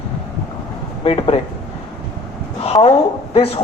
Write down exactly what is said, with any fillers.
mid break. How this